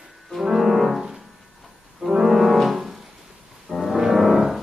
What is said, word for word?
(no speech)